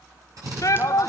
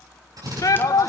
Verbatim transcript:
Good.